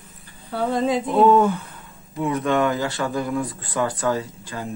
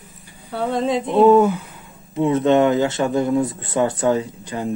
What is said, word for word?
Allah ne diyeyim? O burada yaşadığınız Qusarçay kəndi